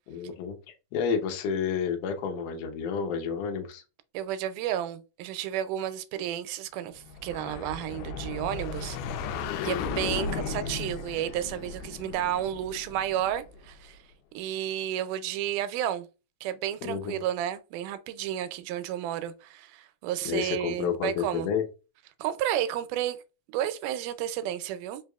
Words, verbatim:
Uhum. E aí, você vai como? Vai de avião, vai de ônibus? Eu vou de avião. Eu já tive algumas experiências quando eu fiquei lá na Barra indo de ônibus, e é bem cansativo. E aí dessa vez eu quis me dar um luxo maior e eu vou de avião, que é bem Uhum. tranquilo, né? Bem rapidinho aqui de onde eu moro. E aí, você Você comprou com vai como? antecedência? Comprei, comprei dois meses de antecedência, viu?